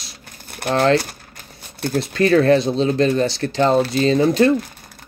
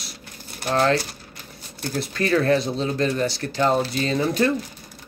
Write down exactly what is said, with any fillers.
All right? Because Peter has a little bit of eschatology in him too.